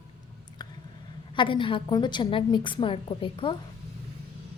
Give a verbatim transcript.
ಅದನ್ನು ಹಾಕ್ಕೊಂಡು ಚೆನ್ನಾಗಿ ಮಿಕ್ಸ್ ಮಾಡ್ಕೋಬೇಕು.